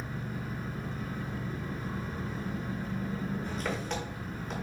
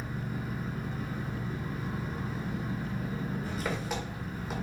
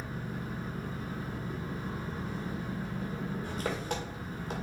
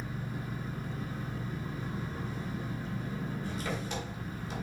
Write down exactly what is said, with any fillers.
(no speech)